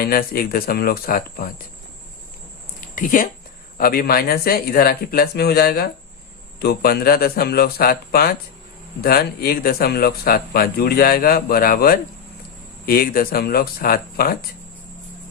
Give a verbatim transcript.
Minus एक दशमलव सात पांच। ठीक है, अब ये माइनस है, इधर आके प्लस में हो जाएगा, तो पंद्रह दशमलव सात पांच धन एक दशमलव सात पांच जुड़ जाएगा बराबर एक दशमलव सात पांच